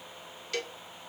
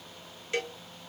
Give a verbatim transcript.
(no speech)